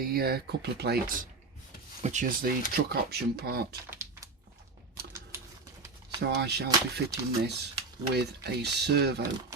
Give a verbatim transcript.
the uh, coupler plates, which is the truck option part. So I shall be fitting this with a servo